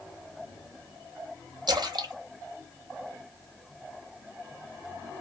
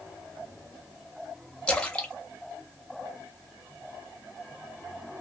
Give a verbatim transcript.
(no speech)